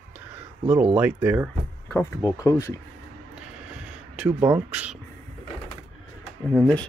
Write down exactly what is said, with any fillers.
A little light there, comfortable, cozy. Two bunks, and then this